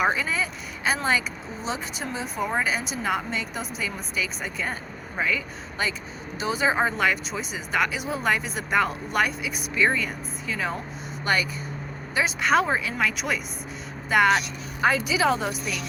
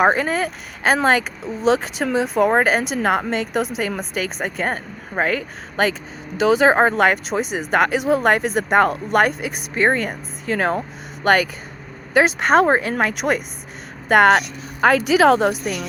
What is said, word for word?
part in it and like look to move forward and to not make those same mistakes again, right? Like those are our life choices. That is what life is about. Life experience, you know, like there's power in my choice that I did all those things